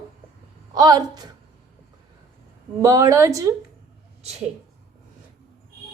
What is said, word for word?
અર્થ બળ જ છે.